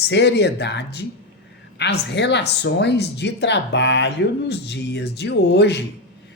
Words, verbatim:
seriedade as relações de trabalho nos dias de hoje.